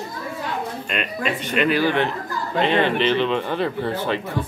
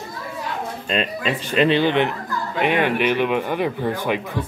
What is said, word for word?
and, and they live in, and they live in other parts like